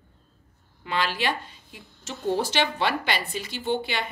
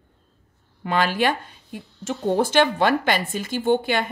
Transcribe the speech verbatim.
मान लिया कि जो कॉस्ट है वन पेंसिल की वो क्या है